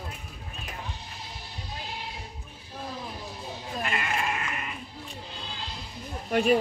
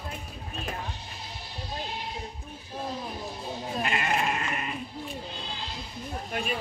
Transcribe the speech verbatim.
Oh,